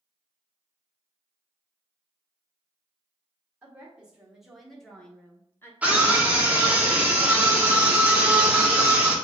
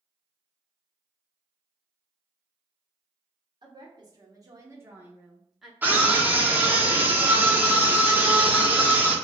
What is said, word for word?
A breakfast room adjoined the drawing room. And